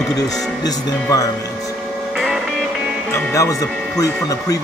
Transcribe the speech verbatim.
Look at this. This is the environment. Um, that was the pre from the previous.